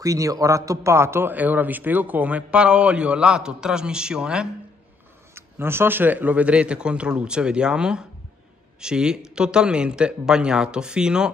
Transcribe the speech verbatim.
quindi ho rattoppato e ora vi spiego come. Paraolio lato trasmissione, non so se lo vedrete contro luce, vediamo, sì, totalmente bagnato fino